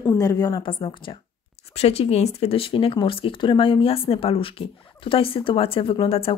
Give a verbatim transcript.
unerwiona paznokcia. W przeciwieństwie do świnek morskich, które mają jasne paluszki. Tutaj sytuacja wygląda całkiem